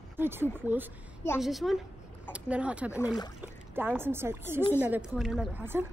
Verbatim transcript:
The two pools. Yeah. There's this one, and then a hot tub, and then down some steps, just another pool and another hot tub.